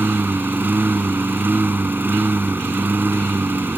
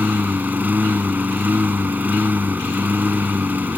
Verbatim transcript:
(no speech)